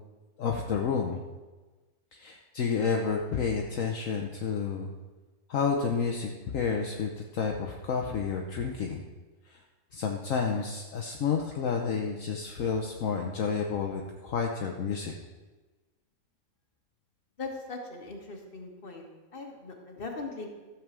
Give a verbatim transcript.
of the room. Do you ever pay attention to how the music pairs with the type of coffee you're drinking? Sometimes a smooth latte just feels more enjoyable with quieter music. That's such an interesting point. I've n- definitely